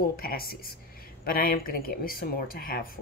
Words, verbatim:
full passies. But I am going to get me some more to have for